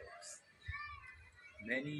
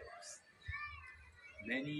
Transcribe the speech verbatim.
Many